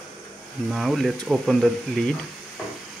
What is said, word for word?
Now let's open the lid.